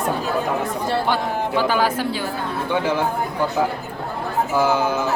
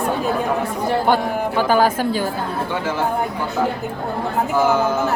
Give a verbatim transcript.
Kota Lasem, Jawa Tengah. Itu adalah kota uh,